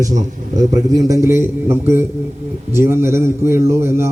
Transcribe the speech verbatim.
പ്രകൃതി ഉണ്ടെങ്കിലേ നമുക്ക് ജീവൻ നിലനിൽക്കുകയുള്ളൂ എന്ന